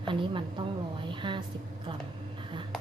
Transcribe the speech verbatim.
อันนี้มันต้องร้อยห้าสิบกรัมนะคะ